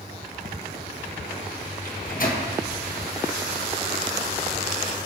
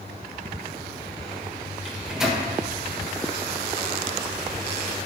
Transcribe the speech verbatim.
(no speech)